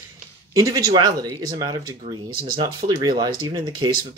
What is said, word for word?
Individuality is a matter of degrees and is not fully realized even in the case of a